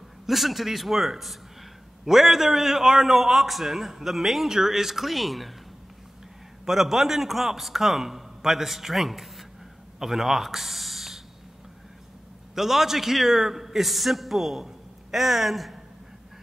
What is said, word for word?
Listen to these words. Where there are no oxen, the manger is clean, but abundant crops come by the strength of an ox. The logic here is simple and